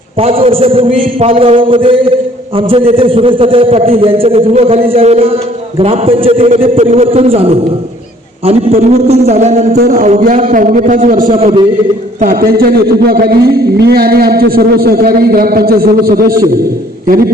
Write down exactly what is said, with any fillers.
पाच वर्षापूर्वी पालगावामध्ये आमचे नेते सुरेश तात्या पाटील यांच्या नेतृत्वाखाली ज्यावेळेला ग्रामपंचायतीमध्ये परिवर्तन झालं आणि परिवर्तन झाल्यानंतर अवघ्या पावणे पाच वर्षामध्ये तात्यांच्या नेतृत्वाखाली मी आणि आमचे सर्व सहकारी ग्रामपंचायत सर्व सदस्य यांनी